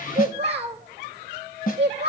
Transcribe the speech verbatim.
Keep low. Keep low.